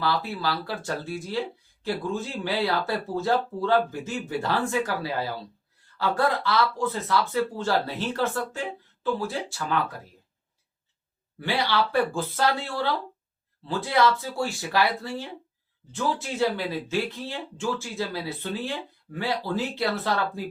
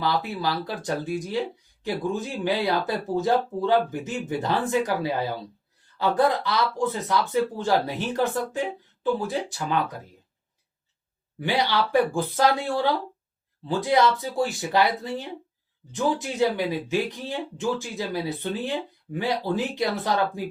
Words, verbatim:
माफी मांगकर चल दीजिए कि गुरुजी मैं यहाँ पे पूजा पूरा विधि विधान से करने आया हूं, अगर आप उस हिसाब से पूजा नहीं कर सकते तो मुझे क्षमा करिए। मैं आप पे गुस्सा नहीं हो रहा हूं, मुझे आपसे कोई शिकायत नहीं है। जो चीजें मैंने देखी हैं, जो चीजें मैंने सुनी है, मैं उन्हीं के अनुसार अपनी